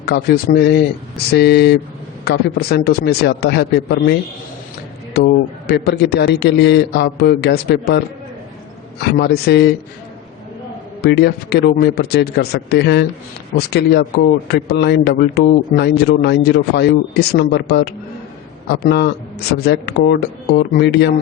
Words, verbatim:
काफ़ी उसमें से काफ़ी परसेंट उसमें से आता है पेपर में। तो पेपर की तैयारी के लिए आप गैस पेपर हमारे से पीडीएफ के रूप में परचेज कर सकते हैं। उसके लिए आपको triple nine double two nine zero nine zero five इस नंबर पर अपना सब्जेक्ट कोड और मीडियम